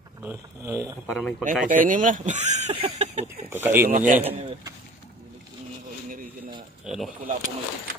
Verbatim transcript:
Ay, ay, para may pagkain. Ay, pagkainin mo na. Kakainin niya. Ano?